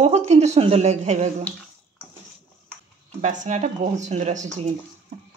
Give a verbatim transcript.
बहुत किंतु सुंदर लगे खाइबा को बासनाटा बहुत सुंदर आसुची।